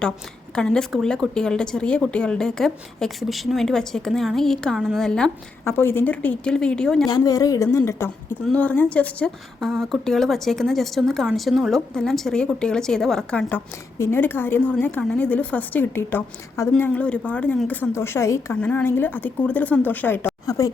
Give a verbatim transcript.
കേട്ടോ. കണ്ണൻ്റെ സ്കൂളിലെ കുട്ടികളുടെ ചെറിയ കുട്ടികളുടെയൊക്കെ എക്സിബിഷന് വേണ്ടി വച്ചേക്കുന്നതാണ് ഈ കാണുന്നതെല്ലാം. അപ്പോൾ ഇതിൻ്റെ ഒരു ഡീറ്റെയിൽ വീഡിയോ ഞാൻ വേറെ ഇടുന്നുണ്ട് കേട്ടോ. ഇതെന്ന് പറഞ്ഞാൽ ജസ്റ്റ് കുട്ടികൾ വച്ചേക്കുന്ന ജസ്റ്റ് ഒന്ന് കാണിച്ചെന്നുള്ളൂ. ഇതെല്ലാം ചെറിയ കുട്ടികൾ ചെയ്ത വർക്കാണ് കേട്ടോ. പിന്നെ ഒരു കാര്യം എന്ന് പറഞ്ഞാൽ കണ്ണന് ഇതിൽ ഫസ്റ്റ് കിട്ടി കേട്ടോ. അതും ഞങ്ങൾ ഒരുപാട് ഞങ്ങൾക്ക് സന്തോഷമായി. കണ്ണനാണെങ്കിൽ അതിൽ കൂടുതൽ സന്തോഷമായിട്ടോ. അപ്പോൾ